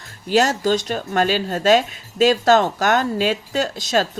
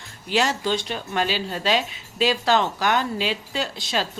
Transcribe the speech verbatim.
यह दुष्ट मलिन हृदय देवताओं का नित्य शत्रु